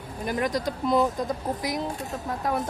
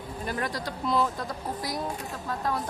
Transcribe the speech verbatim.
Benar-benar tutup mau tutup kuping, tutup mata untuk